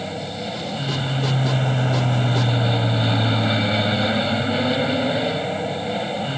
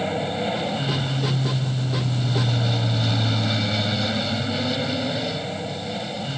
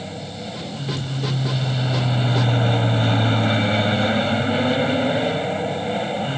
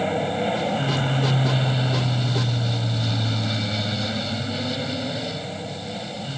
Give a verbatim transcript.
(no speech)